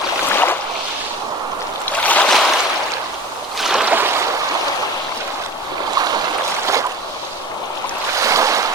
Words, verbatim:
(no speech)